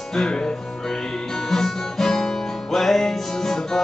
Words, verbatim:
Spirit freeze, waves as the